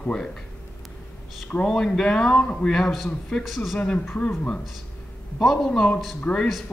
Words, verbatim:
quick. Scrolling down, we have some fixes and improvements. Bubble Notes graceful